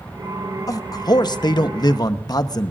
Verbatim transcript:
Of course they don't live on Padzan